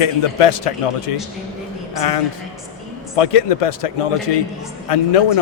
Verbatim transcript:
getting the best technology, and by getting the best technology and knowing